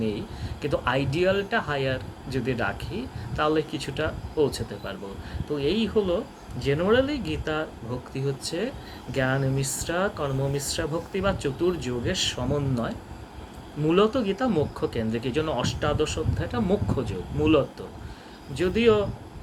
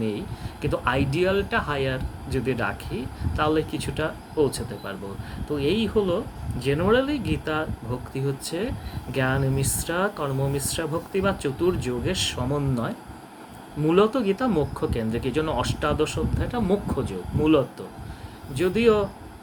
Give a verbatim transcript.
নেই, কিন্তু আইডিয়ালটা হায়ার যদি রাখি তাহলে কিছুটা পৌঁছাতে পারবো। তো এই হলো জেনারেলি গীতা ভক্তি হচ্ছে জ্ঞান মিশ্রা কর্ম মিশ্রা ভক্তি বা চতুর্যোগের সমন্বয়। মূলত গীতা মোক্ষ কেন্দ্রিক, এই জন্য অষ্টাদশ অধ্যায়টা মোক্ষ যোগ মূলত, যদিও